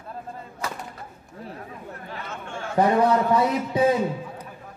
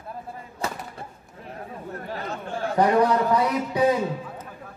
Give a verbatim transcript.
Forward five ten.